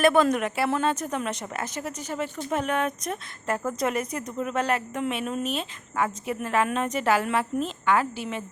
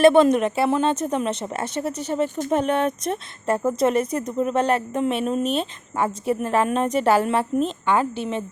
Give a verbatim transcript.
Hello বন্ধুরা, কেমন আছো তোমরা সবাই? আশা করছি সবাই খুব ভালো আছো। দেখো চলে এসেছি দুপুরবেলা একদম মেনু নিয়ে। আজকে রান্না হয়েছে ডাল মাখনি আর ডিমের